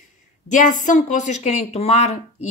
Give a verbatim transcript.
de ação que vocês querem tomar